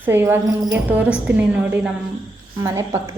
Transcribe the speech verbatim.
so ಇವಾಗ ನಿಮಗೆ ತೋರಿಸ್ತೀನಿ ನೋಡಿ ನಮ್ಮ ಮನೆ ಪಕ್ಕದಲ್ಲಿ